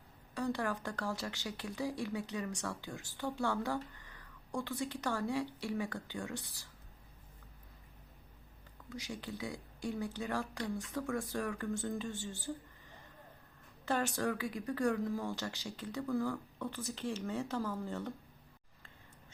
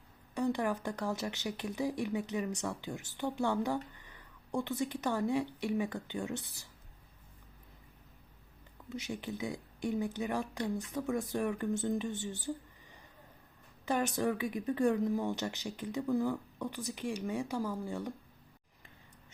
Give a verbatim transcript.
ön tarafta kalacak şekilde ilmeklerimizi atıyoruz. Toplamda otuz iki tane ilmek atıyoruz. Bu şekilde ilmekleri attığımızda burası örgümüzün düz yüzü. Ters örgü gibi görünümü olacak şekilde bunu otuz iki ilmeğe tamamlayalım.